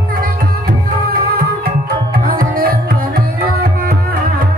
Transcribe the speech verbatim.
(no speech)